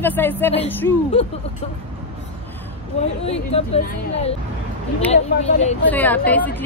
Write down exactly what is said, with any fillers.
Size seven shoe. So yeah, basically